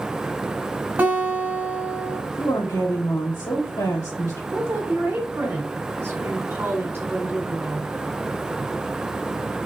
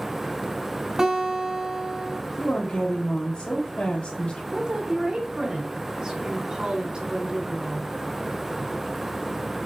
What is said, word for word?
You are getting on so fast, Mister What about your apron? It's very cold to go live along.